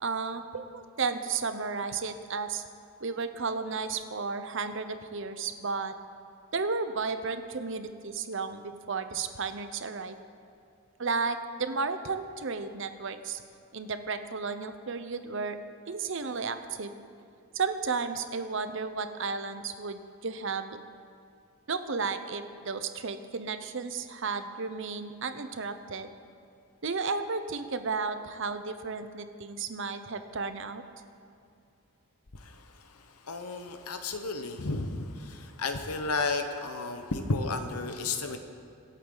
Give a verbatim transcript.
Uh, people tend to summarize it as we were colonized for hundreds of years, but there were vibrant communities long before the Spaniards arrived, like the maritime trade networks in the pre-colonial period were insanely active. Sometimes I wonder what islands would you have looked like if those trade connections had remained uninterrupted. Do you ever think about how differently things might have turned out? Um, absolutely. I feel like um, people underestimate